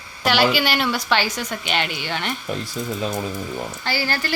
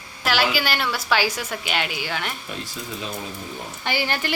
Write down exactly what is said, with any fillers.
തിളയ്ക്കുന്നതിന് മുമ്പ് സ്പൈസസ് ഒക്കെ ആഡ് ചെയ്യുവാണ്. സ്പൈസസ് എല്ലാം കൂടി ഇടുവാണ്. അതിനകത്തിൽ